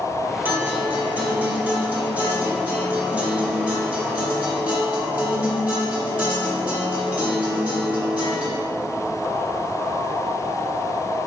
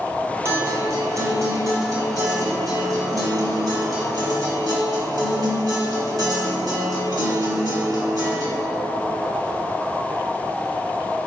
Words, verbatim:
(no speech)